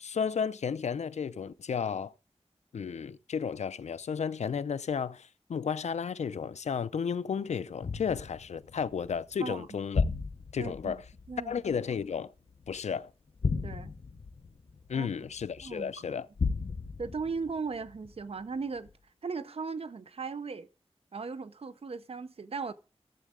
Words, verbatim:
酸酸甜甜的这种叫，嗯，这种叫什么呀？酸酸甜甜的，像木瓜沙拉这种，像冬阴功这种，这才是泰国的最正哦，宗的这对，种味儿。咖喱的这一种不是。对，哦，嗯，是的，是的，是的。对，冬阴功我也很喜欢，它那个它那个汤就很开胃，然后有种特殊的香气，但我